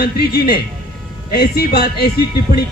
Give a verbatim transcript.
मंत्री जी ने ऐसी बात ऐसी टिप्पणी